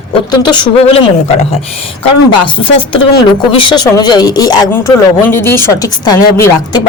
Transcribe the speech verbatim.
অত্যন্ত শুভ বলে মনে করা হয়। কারণ বাস্তুশাস্ত্র এবং লোকবিশ্বাস অনুযায়ী এই এক মুঠো লবণ যদি সঠিক স্থানে আপনি রাখতে